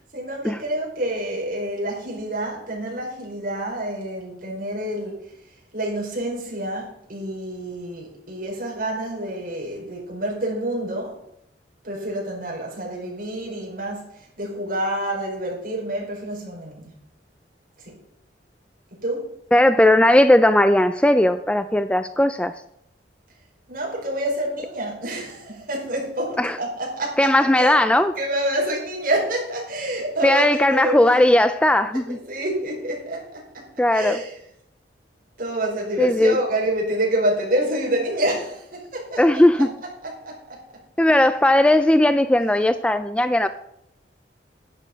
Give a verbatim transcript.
Sí, no, y creo que eh, la agilidad, tener la agilidad, el tener el, la inocencia y, y esas ganas de, de comerte el mundo, prefiero tenerla. O sea, de vivir y más de jugar, de divertirme, prefiero ser una niña. Sí. ¿Y tú? Claro, pero nadie te tomaría en serio para ciertas cosas. No, porque voy a ser niña. No importa. ¿Qué más me da, no? ¿Qué más me da? Soy niña. Voy a dedicarme a jugar y ya está. Sí. Claro. Todo va a ser diversión, sí, sí. Alguien me tiene que mantener, soy una niña. Pero los padres irían diciendo, oye, esta niña que no